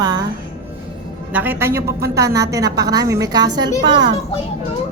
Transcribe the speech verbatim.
Ah, nakita nyo papunta natin, napakarami, may castle pa.